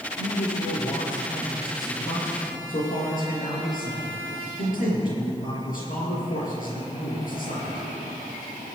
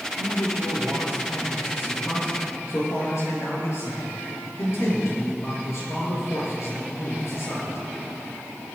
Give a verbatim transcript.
So far as they are concerned, continue to be among the stronger forces of human society.